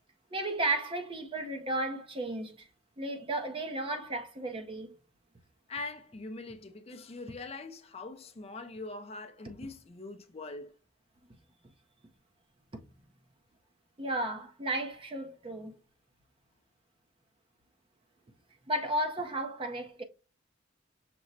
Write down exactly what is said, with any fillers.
Maybe that's why people return changed. They they learn flexibility. And humility because you realize how small you are in this huge world. Yeah, life should too. But also how connected.